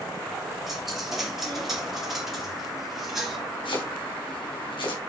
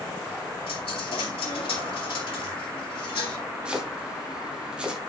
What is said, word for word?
(no speech)